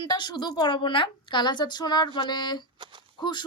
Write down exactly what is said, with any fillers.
শুধু পরাবো না, কালাচাঁদ সোনার মানে খুব